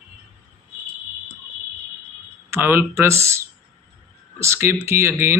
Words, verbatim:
I will press skip key again.